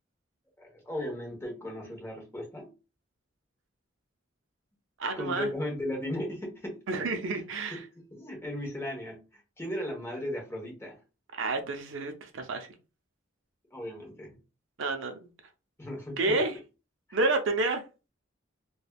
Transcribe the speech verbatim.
Obviamente conoces la respuesta. Ah, no más. Completamente la tiene. En miscelánea. ¿Quién era la madre de Afrodita? Ah, entonces esto está fácil. Obviamente. No, no. ¿Qué? ¿No era Atenea?